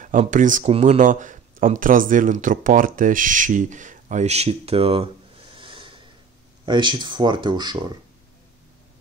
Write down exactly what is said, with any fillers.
am prins cu mâna, am tras de el într-o parte și a ieșit, a ieșit foarte ușor.